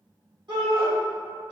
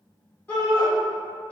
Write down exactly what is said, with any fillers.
(no speech)